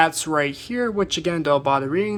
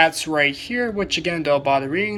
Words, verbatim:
That's right here, which again, don't bother reading.